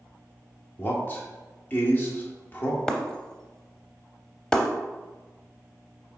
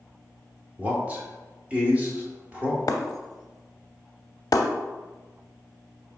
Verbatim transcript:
What is prop?